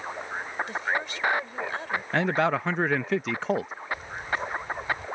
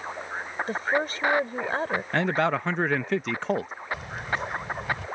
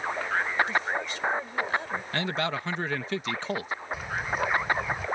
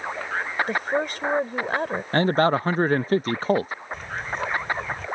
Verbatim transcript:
The first word you uttered. And about one hundred fifty Colt.